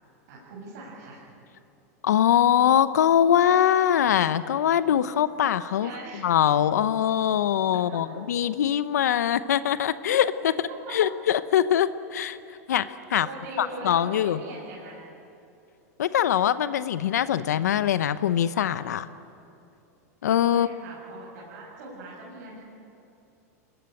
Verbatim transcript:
อ่ะภูมิศาสตร์ค่ะอ๋อก็ว่าก็ว่าดูเข้าป่าเข้าอ่เขาาอ๋อมีที่มา หาหาคความสอดคล้องอยู่ไม่เนียนกันนะเฮ้ยแต่เราว่ามันเป็นสิ่งที่น่าสนใจมากเลยนะภูมิศาสตร์อะเอใช่อค่ะพอแต่ว่าจบมาก็เนียน